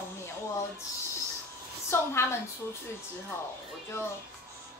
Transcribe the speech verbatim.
面，我送他们出去之后，我就